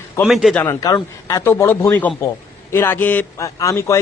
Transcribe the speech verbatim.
কমেন্টে জানান, কারণ এত বড় ভূমিকম্প এর আগে আমি কয়েক